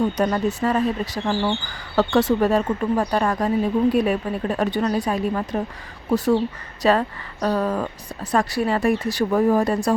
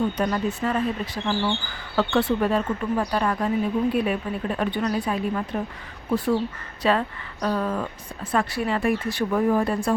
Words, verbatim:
होताना दिसणार आहे प्रेक्षकांनो. अख्ख सुभेदार कुटुंब आता रागाने निघून गेले, पण इकडे अर्जुन आणि सायली मात्र कुसुमच्या साक्षीने आता इथे शुभविवाह त्यांचा